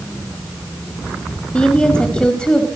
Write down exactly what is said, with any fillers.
Billions are killed too.